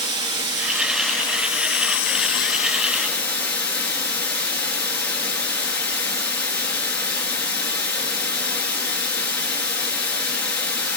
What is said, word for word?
(no speech)